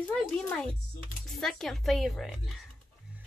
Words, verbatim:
This might be my second favorite.